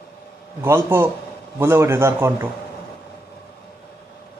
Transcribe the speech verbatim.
গল্প বলে ওঠে তার কণ্ঠ।